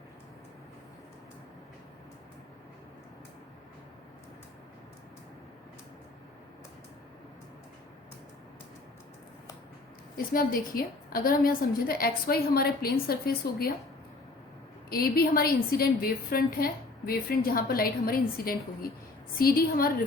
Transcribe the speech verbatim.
इसमें आप देखिए, अगर हम यहाँ समझें तो एक्स वाई हमारा प्लेन सरफेस हो गया, ए बी हमारी इंसिडेंट वेव फ्रंट है, वेव फ्रंट जहां पर लाइट हमारी इंसिडेंट होगी, सी डी हमारा